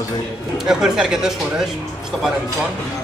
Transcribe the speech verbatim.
Έχω έρθει αρκετές φορές στο παρελθόν